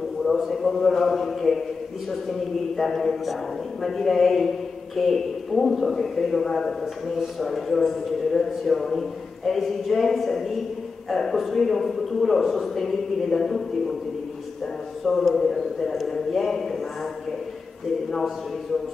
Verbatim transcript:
secondo logiche di sostenibilità ambientale, ma direi che il punto che credo vada trasmesso alle giovani generazioni è l'esigenza di eh, costruire un futuro sostenibile da tutti i punti di vista, non solo della tutela dell'ambiente, ma anche delle nostre risorse